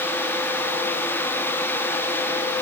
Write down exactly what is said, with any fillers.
(no speech)